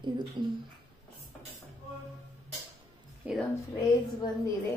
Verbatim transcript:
ಇದು ಇದೊಂದು ಫ್ರೇಜ್ ಬಂದಿದೆ.